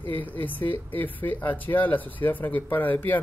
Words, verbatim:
S F H A, la Sociedad Franco-Hispana de Piano.